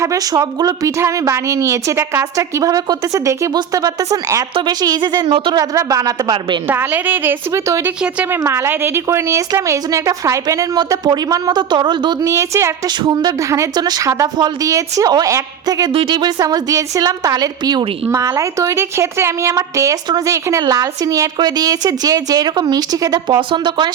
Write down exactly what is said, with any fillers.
ভাবে সবগুলো পিঠা আমি বানিয়ে নিয়েছি। এটা কাজটা কিভাবে করতেছে দেখে বুঝতে পারতেছেন, এত বেশি ইজি যে নতুন রাধুরা বানাতে পারবেন। ডালের এই রেসিপি তৈরির ক্ষেত্রে আমি মালাই রেডি করে নিয়েছিলাম। এই জন্য একটা ফ্রাই প্যানের মধ্যে পরিমাণ মতো তরল দুধ নিয়েছি, একটা সুন্দর ঘ্রাণের জন্য সাদা ফল দিয়েছি ও এক থেকে দুই টেবিল চামচ দিয়েছিলাম তালের পিউরি। মালাই তৈরির ক্ষেত্রে আমি আমার টেস্ট অনুযায়ী এখানে লাল চিনি অ্যাড করে দিয়েছি। যে যেরকম মিষ্টি খেতে পছন্দ করেন